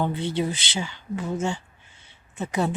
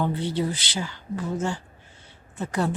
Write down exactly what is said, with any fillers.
Відео ще буде таке